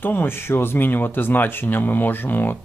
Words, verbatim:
тому що змінювати значення ми можемо